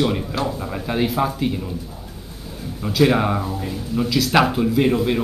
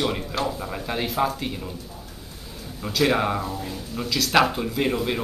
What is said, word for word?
Però la realtà dei fatti è che non, non c'era, non c'è stato il vero vero